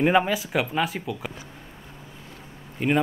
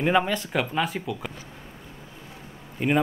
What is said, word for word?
Ini namanya segap nasi boga. Ini namanya